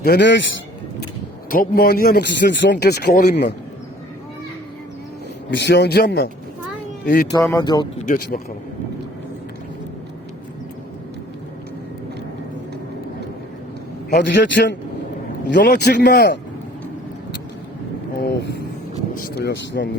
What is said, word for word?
Deniz, top mu oynayacağım yoksa seni son kez kovalayayım mı? Bir şey oynayacak mı? Hayır. İyi tamam hadi geç bakalım. Hadi geçin. Yola çıkma. Of, hasta yaslandı.